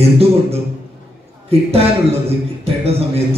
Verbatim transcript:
എന്തുകൊണ്ടും കിട്ടാനുള്ളത് കിട്ടേണ്ട സമയത്ത്